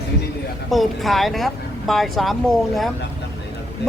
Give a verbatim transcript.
เปิดขายนะครับบ่ายสามโมงนะครับ